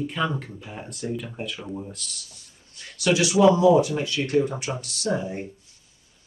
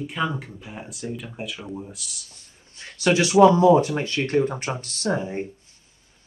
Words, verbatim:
You can compare and say you've done better or worse. So just one more to make sure you're clear what I'm trying to say.